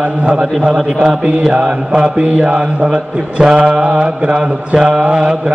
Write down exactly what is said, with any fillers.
भवति भवति पापीयान् पापीयान् भवत्युच्चाग्रानुच्चाग्रा